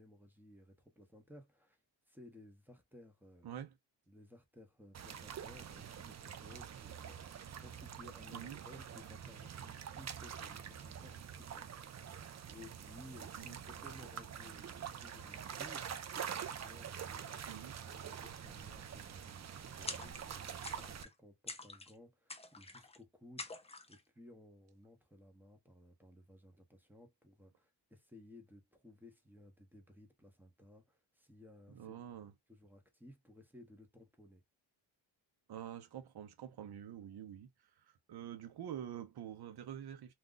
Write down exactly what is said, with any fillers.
L'hémorragie rétroplacentaire, c'est les artères, euh, ouais. les artères euh, placentaires constituées en amont des et puis une cette hémorragie qu'on porte un gant jusqu'au coude et puis on entre la main par, par le vagin de la patiente pour euh, essayer de trouver s'il y a des débris de placenta, s'il y a un oh. toujours actif, pour essayer de le tamponner. Ah, je comprends, je comprends mieux, oui, oui. Euh, du coup, euh, pour vérifier